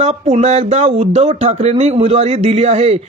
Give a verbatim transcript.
पुन्हा एकदा उद्धव ठाकरेंनी उमेदवारी दिली आहे।